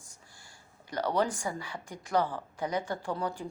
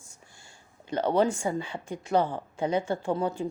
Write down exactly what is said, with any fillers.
وانسى ان حطيت لها ثلاثة طماطم